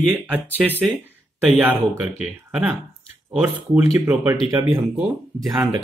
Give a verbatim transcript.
ये अच्छे से तैयार होकर के, है ना। और स्कूल की प्रॉपर्टी का भी हमको ध्यान रखना